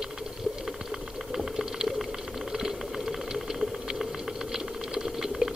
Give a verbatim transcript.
(no speech)